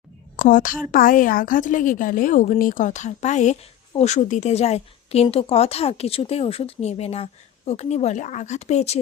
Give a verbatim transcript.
কথার পায়ে আঘাত লেগে গেলে অগ্নি কথার পায়ে ওষুধ দিতে যায়, কিন্তু কথা কিছুতেই ওষুধ নেবে না। অগ্নি বলে, আঘাত পেয়েছিস